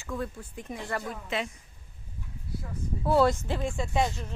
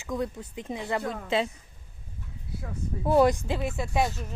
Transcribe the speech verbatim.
Випустити не забудьте. Ось, дивися, теж уже.